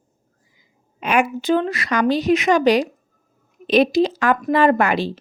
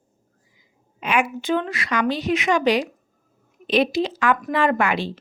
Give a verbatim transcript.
একজন স্বামী হিসাবে এটি আপনার বাড়ি।